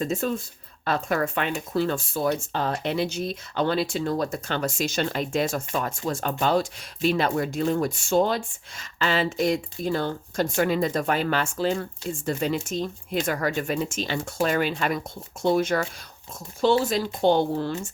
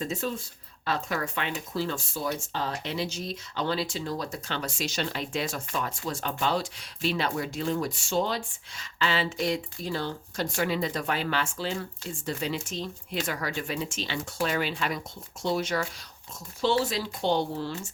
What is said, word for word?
So this was uh, clarifying the Queen of Swords uh, energy. I wanted to know what the conversation, ideas, or thoughts was about, being that we're dealing with swords, and it, you know, concerning the divine masculine, his divinity, his or her divinity, and clearing, having cl closure, closing core wounds,